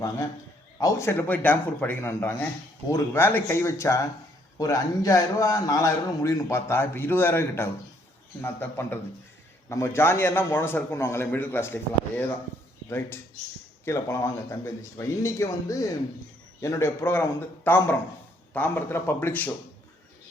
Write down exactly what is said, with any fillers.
வாங்க அவுட் சைடில் போய் டேம் ஃபுட் படிக்கணுன்றாங்க. ஒரு வேலை கை வச்சா ஒரு அஞ்சாயிரரூவா நாலாயிரரூவா முடியும்னு பார்த்தா இப்போ இருபதாயிரம் கிட்ட ஆகுது. நான் தப்பு பண்ணுறது நம்ம ஜானியர்னால் முழசா இருக்குன்னு மிடில் கிளாஸ் லைஃப்லாம் அதே தான். ரைட், கீழே போகலாம் வாங்க. தம்பி எழுந்திரிச்சிட்டு இன்றைக்கி வந்து என்னுடைய ப்ரோக்ராம் வந்து தாம்பரம் தாம்பரத்தில் பப்ளிக் ஷோ.